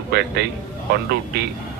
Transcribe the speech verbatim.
Pettai, Panruti,